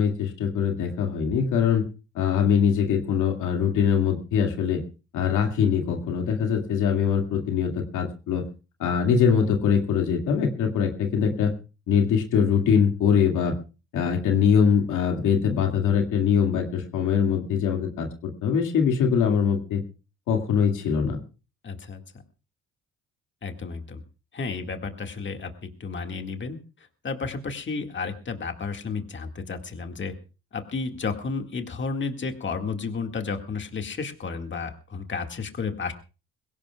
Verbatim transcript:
আমি চেষ্টা করে দেখা হয়নি। কারণ আ আমি নিজেকে কোনো আ রুটিনের মধ্যেই আসলে আ রাখিনি কখনো। দেখা যাচ্ছে যে আমি আমার প্রতিনিয়ত কাজগুলো আ নিজের মতো করে, করে যেতাম। একটার পর একটা কিন্তু একটা নির্দিষ্ট রুটিন করে বা আ একটা নিয়ম আ বেঁধে বাঁধা ধরা একটা নিয়ম বা একটা সময়ের মধ্যে যে আমাকে কাজ করতে হবে, সেই বিষয়গুলো আমার মধ্যে কখনোই ছিল না। আচ্ছা, আচ্ছা। একদম, একদম। হ্যাঁ, এই ব্যাপারটা আসলে আপনি একটু মানিয়ে নিবেন। তার পাশাপাশি আরেকটা ব্যাপার আসলে আমি জানতে চাচ্ছিলাম যে, আপনি যখন এ ধরনের যে কর্মজীবনটা যখন আসলে শেষ করেন বা যখন কাজ শেষ করে বাস